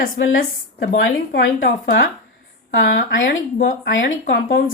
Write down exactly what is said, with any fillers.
as well as the boiling point of uh, uh, ionic ionic compounds